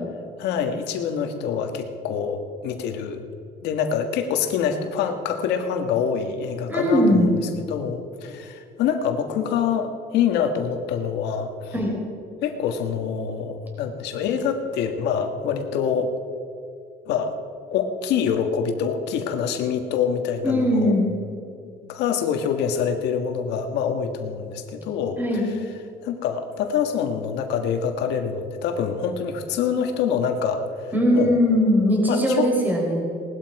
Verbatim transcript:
はい、一部の人は結構見てる。で、なんか結構好きな人、ファン、隠れファンが多い映画うかなと思うんですけん。ど、まあ、なんか僕がいいなと思ったのは、はい。結構その、なんでしょう、映画ってまあ割と、まあ、大きい喜びと大きい悲しみとみたいうなのを、ん。がすごい表現されているものがまあ多いと思うんですけど、はい。なんかパターソンの中で描かれるのって多分本当に普通の人のなんかうもん。う、まあ、日常でちょすよね。